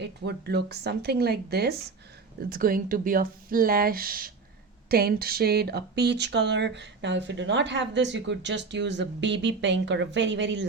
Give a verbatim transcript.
it would look something like this. It's going to be a flesh tint shade, a peach color. Now if you do not have this, you could just use a baby pink or a very very